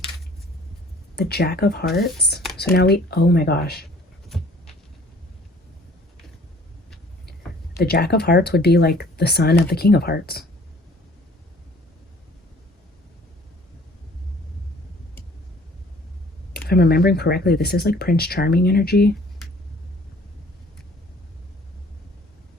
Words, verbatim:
the Jack of Hearts. So now we, oh my gosh. The Jack of Hearts would be like the son of the King of Hearts. If I'm remembering correctly, this is like Prince Charming energy.